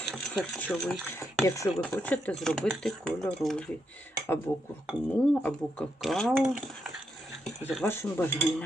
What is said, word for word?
харчовий, якщо ви хочете зробити кольорові. Або куркуму, або какао, за вашим бажанням.